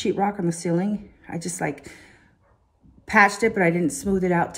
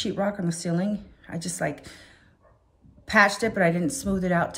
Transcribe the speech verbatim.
sheetrock on the ceiling. I just like patched it, but I didn't smooth it out